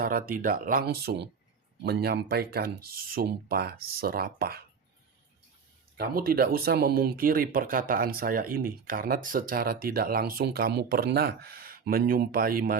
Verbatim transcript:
secara tidak langsung menyampaikan sumpah serapah. Kamu tidak usah memungkiri perkataan saya ini, karena secara tidak langsung kamu pernah menyumpahi